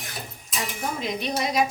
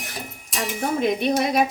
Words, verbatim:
একদম রেডি হয়ে গেছে।